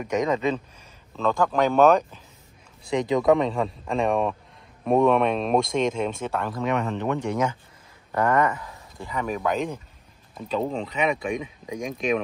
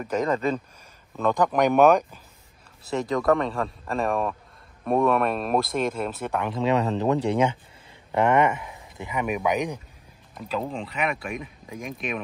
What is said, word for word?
Chỉ là rin, nội thất may mới, xe chưa có màn hình. Anh nào mua màn mua xe thì em sẽ tặng thêm cái màn hình cho quý anh chị nha. Đó, thì hai mươi bảy thì anh chủ còn khá là kỹ nè, để dán keo nè.